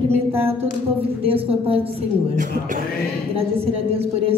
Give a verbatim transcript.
Cumprimentar todo o povo de Deus com a paz do Senhor. Amém. Agradecer a Deus por esse